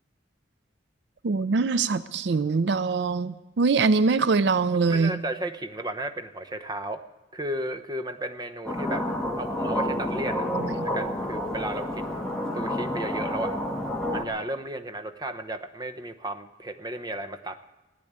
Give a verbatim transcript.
ทูน่าสับขิงดองเฮ้ยอันนี้ไม่เคยลองเลยไม่น่าจะใช่ขิงหรือเปล่าน่าจะเป็นหัวไชเท้าคือคือมันเป็นเมนูที่แบบเอาผมเอาไว้ใช้ตัดเลี่ยนนะแล้วกันคือเวลาเรากินซูชิไปเยอะๆแล้วอ่ะมันจะเริ่มเลี่ยนใช่ไหมรสชาติมันจะแบบไม่ได้มีความเผ็ดไม่ได้มีอะไรมาตัด